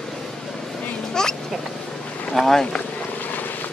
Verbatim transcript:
Ai